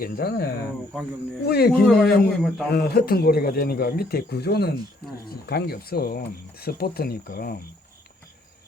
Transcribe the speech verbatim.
괜찮아요. 어, 관계없네. 위에 기는 어, 허튼 고리가 되니까 밑에 구조는 음. 관계없어. 스포트니까.